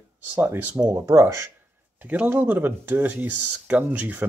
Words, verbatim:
slightly smaller brush to get a little bit of a dirty, scungy finish.